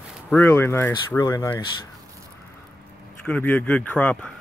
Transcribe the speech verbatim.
Really nice, really nice. It's going to be a good crop